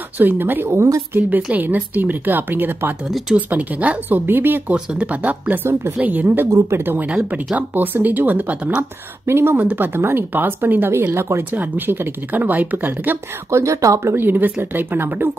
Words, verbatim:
So இந்த மாதிரி உங்க ஸ்கில் பேஸ்ல என்ன ஸ்ட்ரீம் இருக்கு அப்படிங்கறத பார்த்து வந்து சூஸ் பண்ணிக்கோங்க. ஸோ பிபிஏ கோர்ஸ் வந்து பார்த்தா பிளஸ் ஒன் பிளஸ்ல எந்த குரூப் எடுத்தவங்க வேணாலும் படிக்கலாம். பெர்சன்டேஜும் வந்து பார்த்தோம்னா மினிமம் வந்து பார்த்தோம்னா நீங்க பாஸ் பண்ணியிருந்தாவே எல்லா காலேஜ்லயும் அட்மிஷன் கிடைக்கிறதுக்கான வாய்ப்புகள் இருக்கு. கொஞ்சம் டாப் லெவல் யூனிவர்சிட்டியில ட்ரை பண்ணா மட்டும்